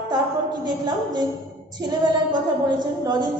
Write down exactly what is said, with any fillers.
তারপর কি দেখলাম যে ছেলেবেলার কথা বলেছেন, লজেন্স